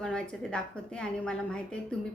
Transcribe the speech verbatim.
बनवायचं ते दाखवते आणि मला माहिती आहे तुम्ही